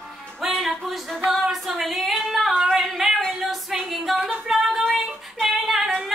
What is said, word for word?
When I push the door, I saw Eleanor and Mary Lou swinging on the floor.